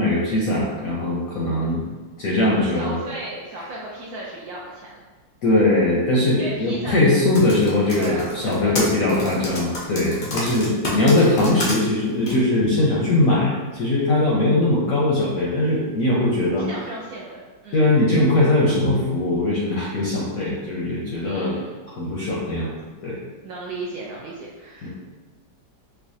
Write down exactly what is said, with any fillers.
那有披萨，然后可能结账的时候，小费小费和披萨是一样的钱。对，但是要因为披萨配送的时候，这个小费会比较夸张，对。但是你要在堂食，其实就是现场去买，其实它倒没有那么高的小费，但是你也会觉得，非常非常现实。对啊，你这种快餐有什么服务，为什么要给小费？就是也觉得嗯，很不爽的样子，对。能理解能理解。嗯。